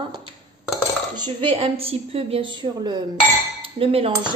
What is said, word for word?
Je vais un petit peu, bien sûr, le, le mélanger.